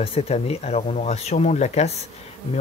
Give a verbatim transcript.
cette année. Alors on aura sûrement de la casse, mais